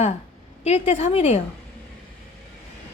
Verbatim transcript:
일 대 삼이래요.